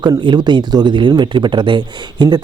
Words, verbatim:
எழுபத்தி ஐந்து தொகுதிகளிலும் வெற்றி பெற்றது. இந்த